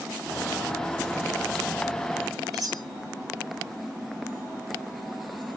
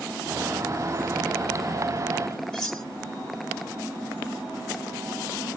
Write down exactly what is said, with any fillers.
(no speech)